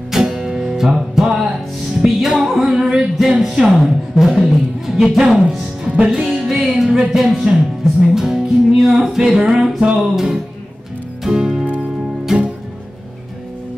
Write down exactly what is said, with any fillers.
But beyond redemption, luckily you don't believe in redemption. This may work in your favor, I'm told.